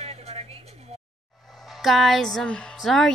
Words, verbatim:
Guys, I'm sorry